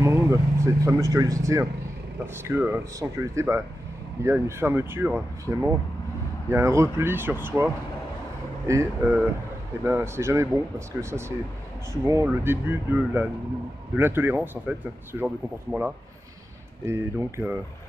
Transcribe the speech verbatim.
monde, cette fameuse curiosité, parce que euh, sans curiosité, bah, il y a une fermeture finalement, il y a un repli sur soi, et, euh, et ben c'est jamais bon, parce que ça c'est souvent le début de l'intolérance en fait, ce genre de comportement là, et donc euh,